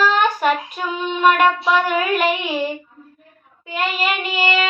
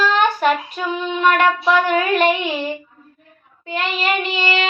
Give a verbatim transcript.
சற்றும் நடப்பதில்லை பேயடிய